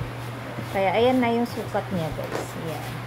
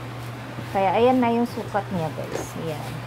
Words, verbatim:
Kaya, ayan na yung sukat niya, guys. Ayan.